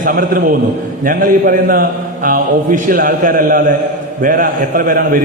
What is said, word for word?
സമരത്തിന് പോകുന്നു. ഞങ്ങൾ ഈ പറയുന്ന ഒഫീഷ്യൽ ആൾക്കാരല്ലാതെ വേറെ എത്ര പേരാണ്